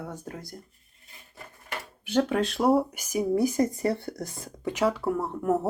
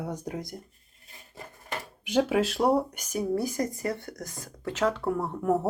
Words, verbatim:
вас, друзі! Вже пройшло сім місяців з початку мого